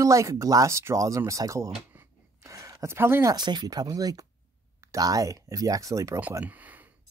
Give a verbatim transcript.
like glass straws and recycle them. That's probably not safe. You'd probably like die if you accidentally broke one.